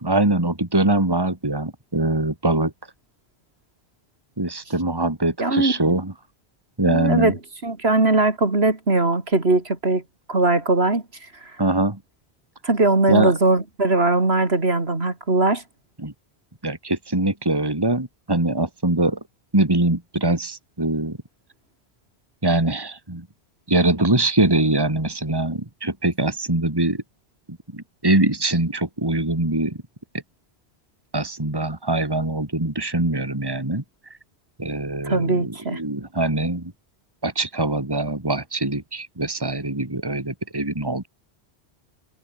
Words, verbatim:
Aynen o bir dönem vardı ya. Ee, balık, işte muhabbet Yani kuşu. Yani evet, çünkü anneler kabul etmiyor kediyi köpeği kolay kolay. aha. Tabii onların da Ya, zorlukları var. Onlar da bir yandan haklılar. ya kesinlikle öyle. Hani aslında ne bileyim biraz e, yani yaratılış gereği yani mesela köpek aslında bir ev için çok uygun bir e, aslında hayvan olduğunu düşünmüyorum yani. Ee, Tabii ki. Hani açık havada bahçelik vesaire gibi öyle bir evin olduğu.